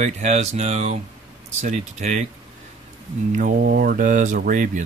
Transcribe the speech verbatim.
Kuwait has no city to take, nor does Arabia.